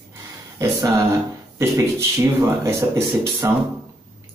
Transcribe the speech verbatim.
essa perspectiva, essa percepção